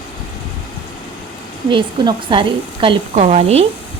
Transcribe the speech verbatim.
వేసుకుని ఒకసారి కలుపుకోవాలి.